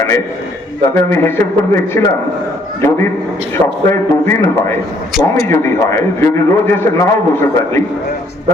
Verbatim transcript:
তাতে আমি হিসেব করে দেখছিলাম যদি সপ্তাহে দুদিন হয়, কমই যদি হয়, যদি রোজ এসে নাও বসে থাকি